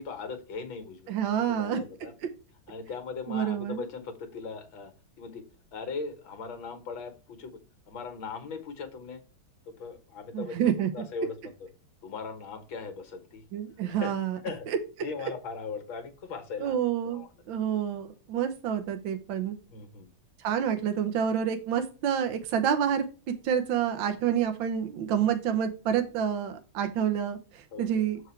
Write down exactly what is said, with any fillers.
तो आदत हे नहीं मुझ में, असं गाणं हां. होतं ना आणि त्यामध्ये मग अमिताभ बरोबर. बच्चन फक्त तिला अ, ती म्हणते, "अरे हमारा नाम पडा है, पूछो हमारा नाम नहीं पूछा तुमने?" तो फ अमिताभ बच्चन फक्त असं एवढंच म्हणतो, "तुम्हारा नाम क्या है बसंती?" हां. ते मला फार आवडतं आणि खूप हसायला हो, आवडतं. हो. मस्त होतं ते पण. हं, हं. छान वाटलं तुमच्याबरोबर एक मस्त एक सदाबहार पिक्चरचं आठवणी आपण गंमत-जंमत परत अ, आठवलं. हो, त्याची हो.